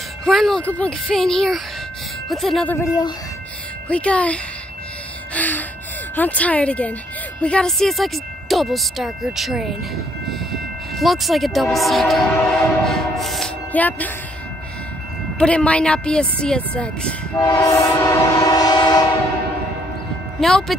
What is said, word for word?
Ryan Local Punk fan here with another video. We got, I'm tired again. We gotta see it's like a double stacker train. Looks like a double stacker. Yep. But it might not be a C S X. Nope, it's